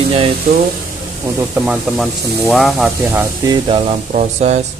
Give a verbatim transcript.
Intinya itu untuk teman-teman semua, hati-hati dalam proses